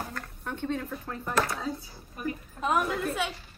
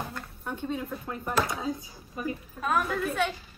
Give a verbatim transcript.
I'm keeping it for twenty-five cents. Okay. How long does okay. it say?